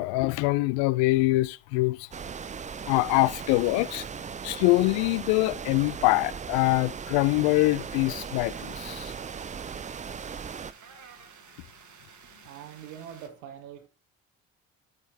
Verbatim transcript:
uh, from the various groups uh, afterwards. Slowly, the empire uh, crumbled piece by piece. And you know, the final